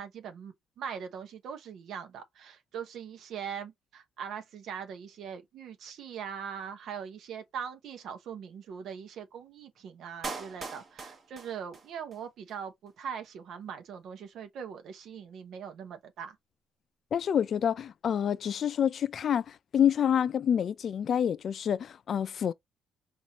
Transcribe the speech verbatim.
基本卖的东西都是一样的，都是一些阿拉斯加的一些玉器啊，还有一些当地少数民族的一些工艺品啊之类的。就是因为我比较不太喜欢买这种东西，所以对我的吸引力没有那么的大。但是我觉得，呃，只是说去看冰川啊跟美景，应该也就是呃符